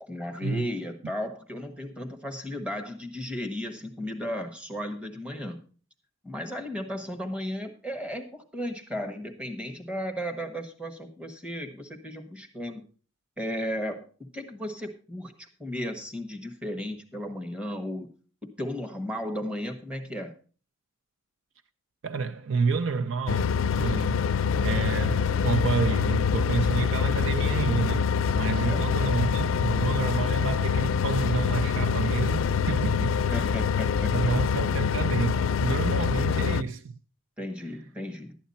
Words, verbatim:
com aveia e tal, porque eu não tenho tanta facilidade de digerir assim comida sólida de manhã. Mas a alimentação da manhã é, é importante, cara, independente da, da, da, da situação que você, que você esteja buscando. É, o que que você curte comer assim de diferente pela manhã? Ou o teu normal da manhã, como é que é? Cara, o meu normal, é, como eu falei, eu penso em ir na academia ainda, né? Mas enquanto eu não tô, o meu normal é bater aquele pauzão na chapa mesmo. Nossa, até pra dentro. Normalmente é isso. Entendi, entendi.